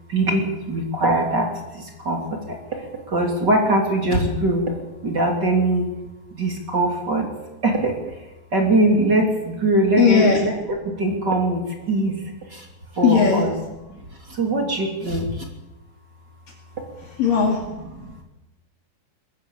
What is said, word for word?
really require that discomfort. Because why can't we just grow without any discomfort? I mean, let's grow, let, every- Yeah. let everything come with ease for Yes. us. So, what do you think? Well,